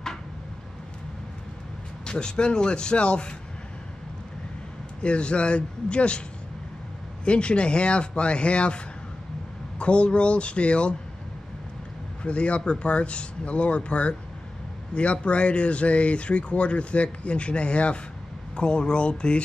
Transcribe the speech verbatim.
The spindle itself is uh, just inch and a half by half cold rolled steel for the upper parts, the lower part. The upright is a three quarter thick, inch and a half cold rolled piece.